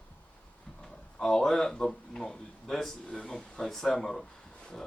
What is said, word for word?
Але ну, десь ну, хай семеро.